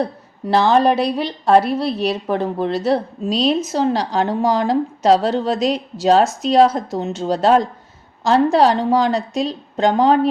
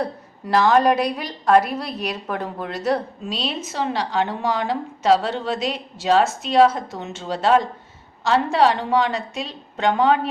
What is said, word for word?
நாளடைவில் அறிவு ஏற்படும் பொழுது மேல் சொன்ன அனுமானம் தவறுவதே ஜாஸ்தியாக தோன்றுவதால் அந்த அனுமானத்தில் பிரமாண்ய